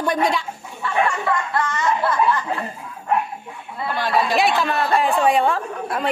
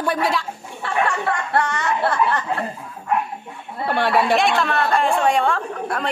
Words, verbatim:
Maganda. Kamagan. Yay, kamagan sa wayaw.